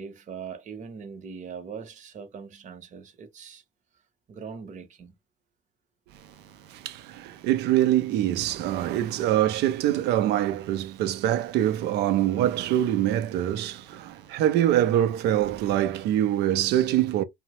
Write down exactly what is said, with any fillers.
If uh, even in the uh, worst circumstances, it's groundbreaking. It really is. Uh, it's uh, shifted uh, my pers- perspective on what truly matters. Have you ever felt like you were searching for